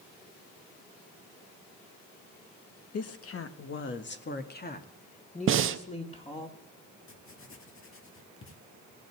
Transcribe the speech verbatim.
This cat was, for a cat, needlessly tall.